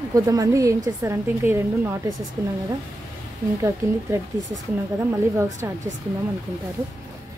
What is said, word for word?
కొంతమంది ఏం చేస్తారంటే ఇంకా ఈ రెండు నాట్ వేసేసుకున్నాం కదా, ఇంకా కింది థ్రెడ్ తీసేసుకున్నాం కదా, మళ్ళీ వర్క్ స్టార్ట్ చేసుకుందాం అనుకుంటారు.